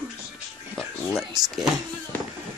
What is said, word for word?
But let's get